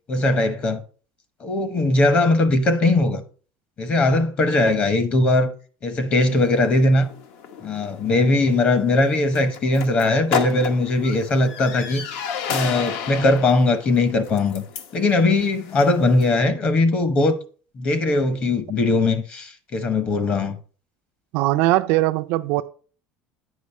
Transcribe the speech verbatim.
वैसा टाइप का। वो ज्यादा मतलब दिक्कत नहीं होगा। वैसे आदत पड़ जाएगा, एक दो बार ऐसे टेस्ट वगैरह दे देना। आ, मैं भी मेरा मेरा भी ऐसा एक्सपीरियंस रहा है। पहले पहले मुझे भी ऐसा लगता था कि आ, मैं कर पाऊंगा कि नहीं कर पाऊंगा, लेकिन अभी आदत बन गया है। अभी तो बहुत देख रहे हो कि वीडियो में कैसा मैं बोल रहा हूँ। हाँ ना यार, तेरा मतलब बहुत